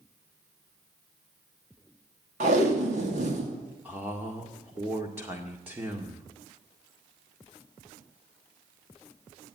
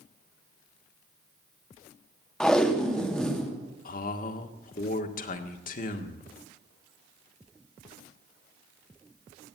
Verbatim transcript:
Ah, poor Tiny Tim.